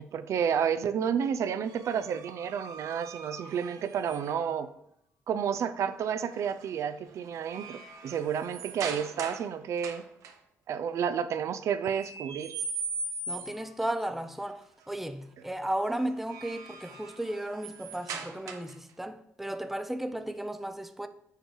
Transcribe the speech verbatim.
porque a veces no es necesariamente para hacer dinero ni nada, sino simplemente para uno como sacar toda esa creatividad que tiene adentro. Y seguramente que ahí está, sino que eh, la, la tenemos que redescubrir. No, tienes toda la razón. Oye, eh, ahora me tengo que ir porque justo llegaron mis papás y creo que me necesitan, pero ¿te parece que platiquemos más después?